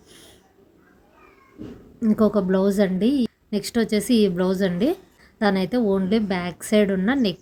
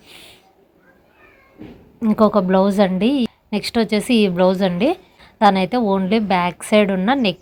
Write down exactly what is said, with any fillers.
ఇంకొక బ్లౌజ్ అండి. నెక్స్ట్ వచ్చేసి ఈ బ్లౌజ్ అండి. దానైతే ఓన్లీ బ్యాక్ సైడ్ ఉన్న నెక్